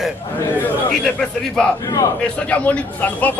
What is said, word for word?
Il ne peut se vivre. Et ceux qui ont mon ça ne va pas.